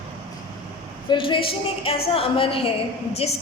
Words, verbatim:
filtration एक ऐसा अमल है जिस